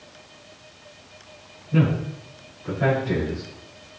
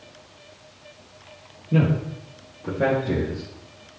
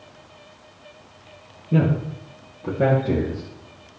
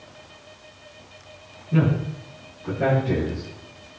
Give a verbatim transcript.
No, the fact is,